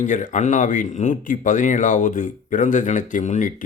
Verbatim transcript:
அறிஞர் அண்ணாவின் நூற்றி பதினேழாவது பிறந்த தினத்தை முன்னிட்டு